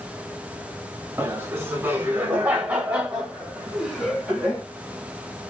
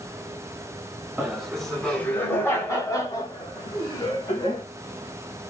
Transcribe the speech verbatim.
(no speech)